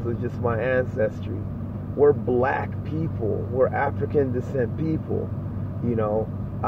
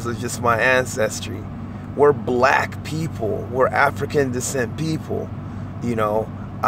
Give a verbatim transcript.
It's just my ancestry. We're black people. We're African descent people, you know.